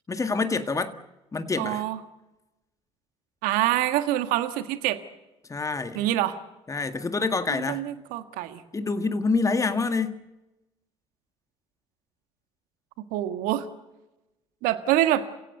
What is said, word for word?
ไม่ใช่คำว่าเจ็บแต่ว่ามันเจ็บอ๋ออ่ะอ่าก็คือเป็นความรู้สึกที่เจ็บใช่อย่างนี้เหรอใช่แต่คือตัวได้กอไก่นะต้นด้วยกอไก่คิดดูคิดดูมันมีหลายอย่างมากเลยโอ้โหแบบมันเป็นแบบ